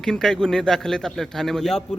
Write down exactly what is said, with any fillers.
आणखीन काही गुन्हे दाखल आहेत आपल्या ठाण्यामध्ये? यापूर्वी